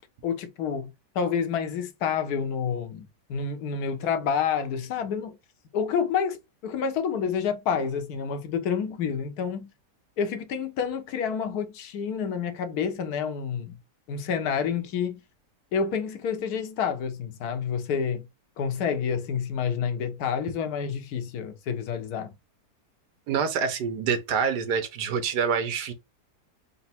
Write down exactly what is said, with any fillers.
ou tipo, talvez mais estável no, no, no meu trabalho, sabe? Eu não- o que eu mais, o que mais todo mundo deseja é paz, assim, né? Uma vida tranquila. Então, eu fico tentando criar uma rotina na minha cabeça, né? Um, um cenário em que eu pense que eu esteja estável, assim, sabe? Você consegue, assim, se imaginar em detalhes ou é mais difícil você visualizar? Nossa, assim, detalhes, né? Tipo, de rotina é mais difícil.